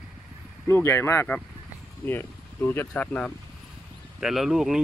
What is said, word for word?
ลูกใหญ่มากครับเนี่ยดูชัดๆนะครับแต่ละลูกนี้